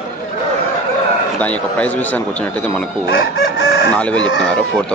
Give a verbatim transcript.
దాని యొక్క ప్రైస్ విషయానికి వచ్చినట్టయితే మనకు నాలుగు వేలు చెప్తున్నారు. ఫోర్